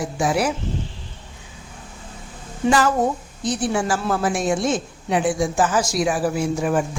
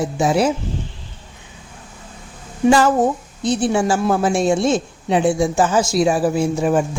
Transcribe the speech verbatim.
ಇದ್ದಾರೆ. ನಾವು ಈ ದಿನ ನಮ್ಮ ಮನೆಯಲ್ಲಿ ನಡೆದಂತಹ ಶ್ರೀ ರಾಘವೇಂದ್ರ ವರ್ಧನ್